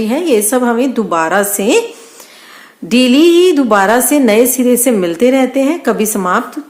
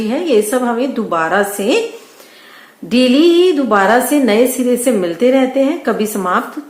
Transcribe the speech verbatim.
है ये सब हमें दोबारा से डेली ही दोबारा से नए सिरे से मिलते रहते हैं, कभी समाप्त